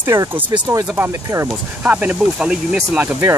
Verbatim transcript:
Hysterical. Spit stories about parables. Hop in the booth. I'll leave you missing like a variable.